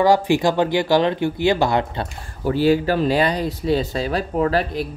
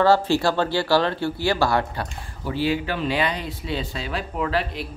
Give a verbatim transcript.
और आप फीका पड़ गया कलर क्योंकि ये बाहर था और ये एकदम नया है इसलिए ऐसा है भाई। प्रोडक्ट एक